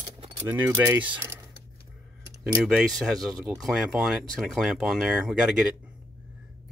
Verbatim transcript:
the new base. The new base has a little clamp on it. It's going to clamp on there. We got to get it